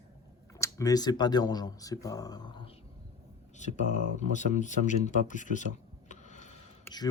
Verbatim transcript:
Mais c'est pas dérangeant, c'est pas... C'est pas... Moi, ça me, ça me gêne pas plus que ça. Je vais